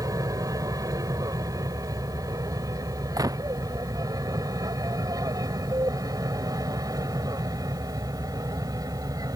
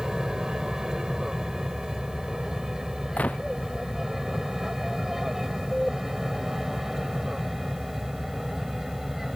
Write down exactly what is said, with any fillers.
(no speech)